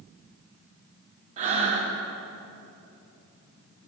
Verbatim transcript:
(no speech)